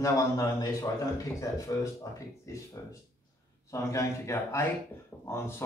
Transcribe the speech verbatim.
No one known there, so I don't pick that first, I pick this first. So I'm going to go eight on